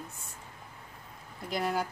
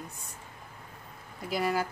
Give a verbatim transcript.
Lagyan na natin